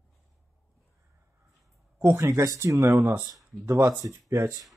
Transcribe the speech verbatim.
Кухня-гостиная у нас двадцать пять